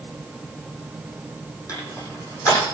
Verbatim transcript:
(no speech)